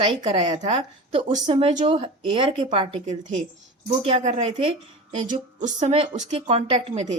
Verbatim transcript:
तय कराया था, तो उस समय जो एयर के पार्टिकल थे वो क्या कर रहे थे, जो उस समय उसके कांटेक्ट में थे,